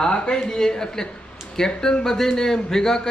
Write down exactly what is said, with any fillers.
આ કહી દઈએ એટલે કેપ્ટન બધીને ભેગા